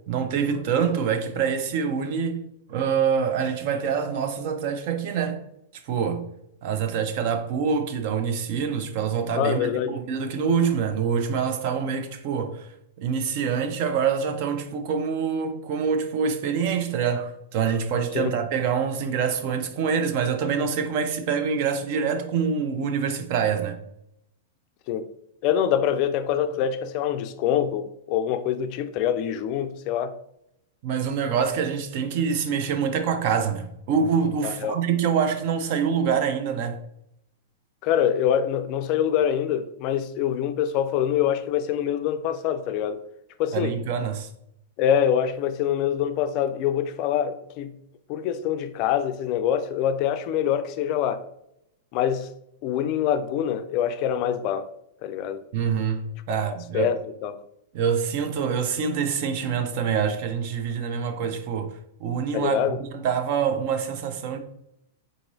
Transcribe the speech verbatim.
não teve tanto, é que pra esse Uni, ah, a gente vai ter as nossas atléticas aqui, né? Tipo, as atléticas da PUC, da Unicinos, tipo, elas vão estar Ah, bem é mais verdade. desenvolvidas do que no último, né? No último elas estavam meio que, tipo, iniciante, agora elas já estão, tipo, como, como, tipo, experiente, tá ligado? Então a gente pode tentar Sim. pegar uns ingressos antes com eles, mas eu também não sei como é que se pega o ingresso direto com o Universi Praias, né? Sim. É, não, dá pra ver até com as atléticas, sei lá, um desconto ou alguma coisa do tipo, tá ligado? Ir junto, sei lá. Mas o negócio é que a gente tem que se mexer muito é com a casa, né? O, o, o Na foda real. é que eu acho que não saiu o lugar ainda, né? Cara, eu a- n- não saiu o lugar ainda, mas eu vi um pessoal falando e eu acho que vai ser no mesmo do ano passado, tá ligado? Tipo Ali em assim, Canas. é, eu acho que vai ser no mesmo do ano passado. E eu vou te falar que, por questão de casa, esses negócios, eu até acho melhor que seja lá. Mas o Uni em Laguna, eu acho que era mais bala, tá ligado? Uhum. Ah, As eu, festas e tal. eu sinto, eu sinto esse sentimento também. Acho que a gente divide na mesma coisa. Tipo, o Tá ligado? Unilagoa dava uma sensação.